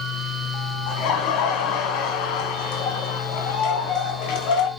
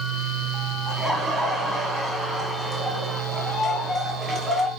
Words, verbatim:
(no speech)